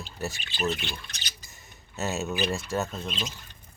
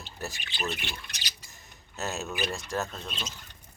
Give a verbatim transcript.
Rest করে দিব। হ্যাঁ, এভাবে রেস্টে রাখার জন্য